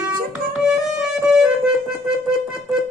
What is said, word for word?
(no speech)